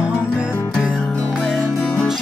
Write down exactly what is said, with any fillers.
(no speech)